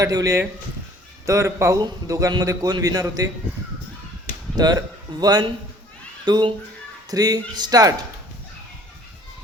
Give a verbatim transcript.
ठेवली आहे, तर पाहू दोघांमध्ये कोण विनर होते. तर वन टू थ्री स्टार्ट.